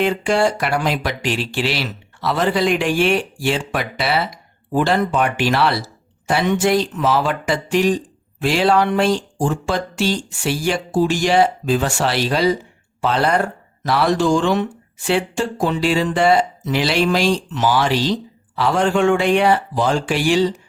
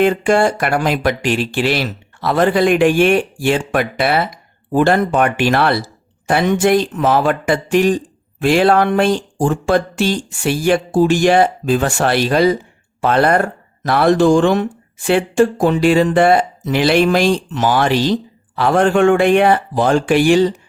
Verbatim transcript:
ஏற்க கடமைப்பட்டிருக்கிறேன். அவர்களிடையே ஏற்பட்ட உடன்பாட்டினால் தஞ்சை மாவட்டத்தில் வேளாண்மை உற்பத்தி செய்யக்கூடிய விவசாயிகள் பலர் நாள்தோறும் செத்து கொண்டிருந்த நிலைமை மாறி அவர்களுடைய வாழ்க்கையில்